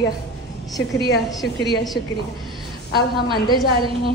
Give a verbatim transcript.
शुक्रिया शुक्रिया शुक्रिया। अब हम अंदर जा रहे हैं।